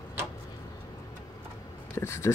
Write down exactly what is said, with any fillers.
That's just